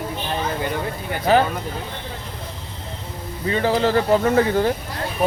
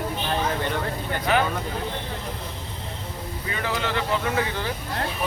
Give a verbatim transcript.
ভাই বেরোবে, ঠিক আছে, রওনা দেবে। ভিডিওটা হলে ওদের প্রবলেমটা কি তোদের?